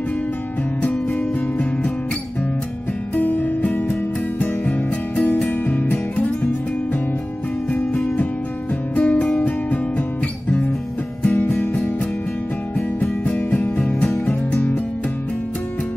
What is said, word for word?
(no speech)